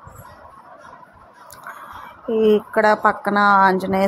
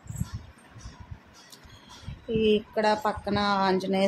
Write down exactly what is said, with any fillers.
ఇక్కడ పక్కన ఆంజనేయ